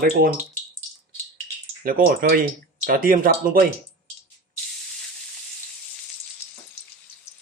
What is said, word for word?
cái conแล้วก็ใส่กระเทียมสับลงไป